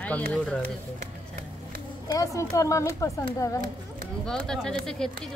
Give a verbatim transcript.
Computer है। यार mummy पसंद है बहुत अच्छा, जैसे खेती